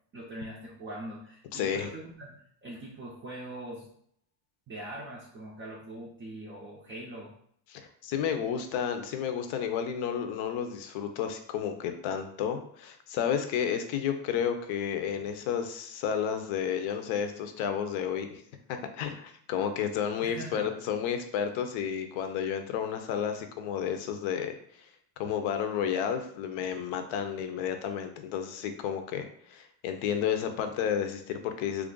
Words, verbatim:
lo terminaste jugando. ¿Y Sí. cuál te gusta? ¿El tipo de juegos de armas como Call of Duty o Halo? Sí me gustan, sí me gustan igual y no, no los disfruto así como que tanto. ¿Sabes qué? Es que yo creo que en esas salas de, yo no sé, estos chavos de hoy, como que son muy expertos, son muy expertos y cuando yo entro a una sala así como de esos de, como Battle Royale, me matan inmediatamente. Entonces sí como que entiendo esa parte de desistir porque dices,